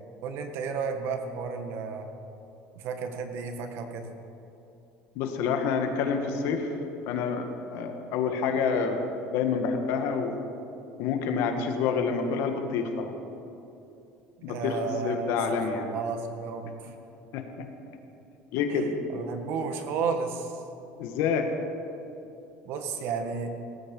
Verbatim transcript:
قول لي انت ايه رايك بقى في حوار ال- الفاكهه، بتحب ايه فاكهه وكده؟ بص، لو احنا هنتكلم في الصيف فانا آه، اول حاجه دايما بحبها و- وممكن ما يعديش اسبوع غير لما اكلها البطيخ طبعا. البطيخ في الصيف ده يا عالمي ساتر يعني. العظيم يا رب. ليه كده؟ ما بحبوش خالص. ازاي؟ بص يعني،